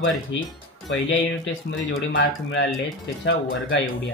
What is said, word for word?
वरती पहिल्या unit taste मध्ये जेवढे मार्क मिळाले त्याच्या वर्गा एवढी